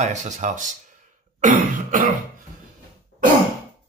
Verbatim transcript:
Ayasa's house.